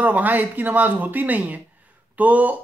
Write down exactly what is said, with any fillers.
और वहां ईद की नमाज होती नहीं है, तो